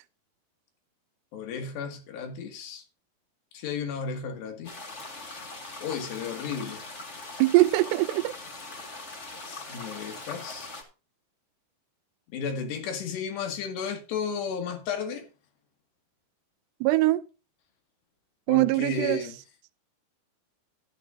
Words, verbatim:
Orejas gratis. Sí hay unas orejas gratis. Uy, se ve horrible. Orejas. Mira, ¿te tinca si seguimos haciendo esto más tarde? Bueno, como tú prefieras.